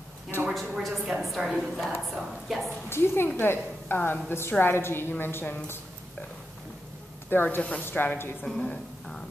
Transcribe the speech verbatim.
you know, we're, we're just getting started with that, so, yes. Do you think that um, the strategy you mentioned, there are different strategies in mm-hmm. the um,